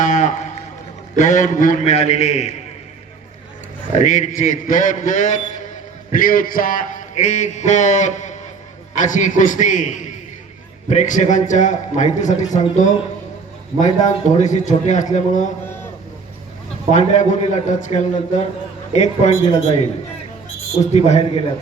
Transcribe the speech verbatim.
दोन गुण मिळालेले, रेडचे दोन गुण, ब्ल्यूचा एक गुण. अशी कुस्ती. प्रेक्षकांच्या माहितीसाठी सांगतो, मैदान थोडेसे छोटे असल्यामुळं पांढऱ्या गोणीला टच केल्यानंतर एक पॉइंट दिला जाईल कुस्ती बाहेर गेल्यास.